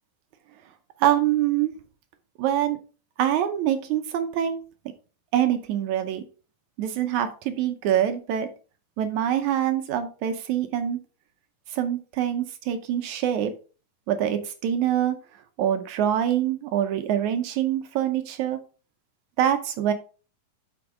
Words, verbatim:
Um, when I am making something, like anything really, doesn't have to be good, but when my hands are busy and something's taking shape, whether it's dinner or drawing or rearranging furniture, that's when